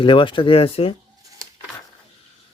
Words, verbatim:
সিলেবাসটা দেওয়া আছে।